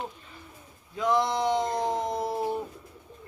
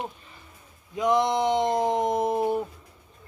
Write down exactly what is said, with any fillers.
Yo.